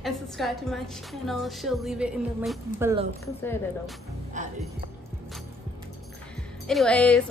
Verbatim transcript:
and subscribe to my channel. She'll leave it in the link below. Consider that though. Anyways.